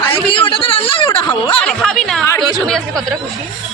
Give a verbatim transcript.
ওটা তো রান্না আমি ওটা খাবো। আরে খাবি না। আর কিছু? তুমি আজকে কতটা খুশি?